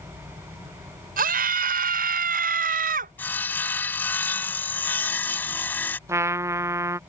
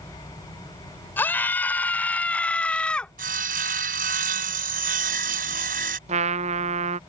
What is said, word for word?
Ah!